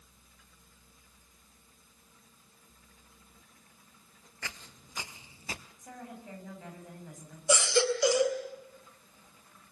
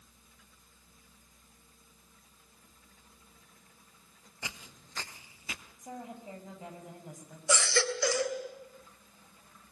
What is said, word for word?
Sarah had fared no better than Elizabeth.